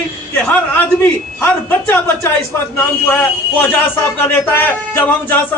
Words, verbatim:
कि हर आदमी, हर बच्चा बच्चा इस वक्त नाम जो है वो आजाद साहब का लेता है। जब हम आजाद